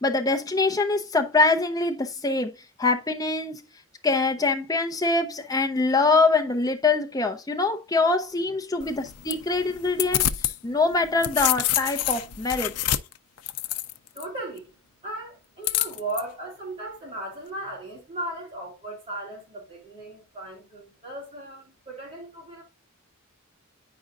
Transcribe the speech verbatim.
but the destination is surprisingly the same: happiness, ca- championships, and love, and the little chaos. You know, chaos seems to be the secret ingredient, no matter the type of marriage. Totally. And, and you know what? I sometimes imagine my arranged marriage, awkward silence in the beginning, trying to impress him, pretending to be